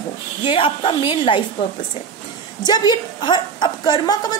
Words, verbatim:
हो। ये आपका मेन लाइफ पर्पस है। जब ये अब कर्मा का मतलब